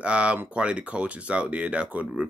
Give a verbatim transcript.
um, quality coaches out there that could re